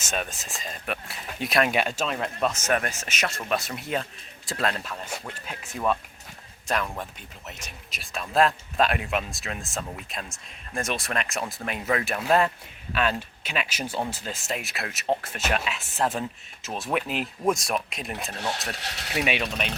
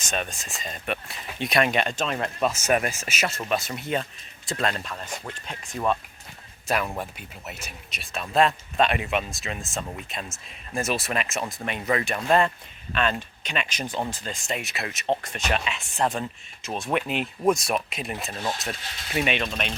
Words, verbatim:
services here, but you can get a direct bus service, a shuttle bus from here to Blenheim Palace, which picks you up down where the people are waiting, just down there. That only runs during the summer weekends. And there's also an exit onto the main road down there, and connections onto the Stagecoach Oxfordshire S seven towards Witney, Woodstock, Kidlington and Oxford can be made on the main